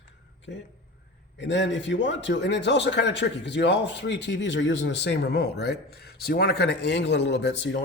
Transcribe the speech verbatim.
Okay. And then if you want to, and it's also kind of tricky because you all three T Vs are using the same remote, right? So you want to kind of angle it a little bit so you don't